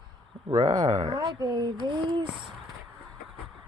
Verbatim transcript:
Right. Hi, babies.